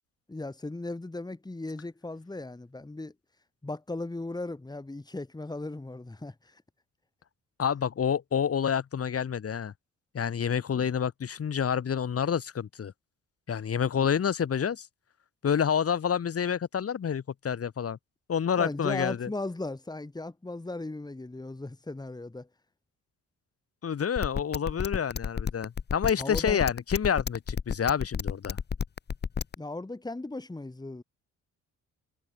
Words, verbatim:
Ya senin evde demek ki yiyecek fazla yani. Ben bir bakkala bir uğrarım ya. Bir iki ekmek alırım orada. Abi bak o o olay aklıma gelmedi ha. Yani yemek olayına bak düşününce harbiden onlar da sıkıntı. Yani yemek olayını nasıl yapacağız? Böyle havadan falan bize yemek atarlar mı helikopterde falan? Onlar Bence aklıma geldi. atmazlar. Sanki atmazlar gibime geliyor o senaryoda. Değil mi? O, olabilir yani harbiden. Ama işte şey Havadan yani kim yardım edecek bize abi şimdi orada? ya orada kendi başımayız.